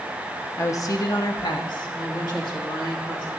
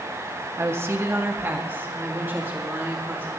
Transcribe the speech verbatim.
I was seated on our paths, my windshields were lying across the